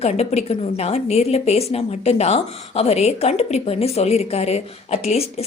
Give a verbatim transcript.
கண்டுபிடிக்கணும்னா நேர்ல பேசினா மட்டும்தான் அவரே கண்டுபிடிப்பேன்னு சொல்லியிருக்காரு. அட்லீஸ்ட்